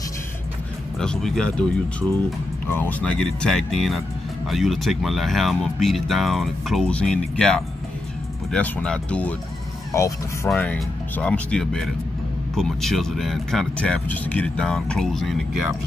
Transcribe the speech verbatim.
That's what we got though, YouTube. Uh, once I get it tacked in, I, I usually take my little hammer, beat it down, and close in the gap. But that's when I do it off the frame. So I'm still better put my chisel there and kind of tap it just to get it down, close in the gap.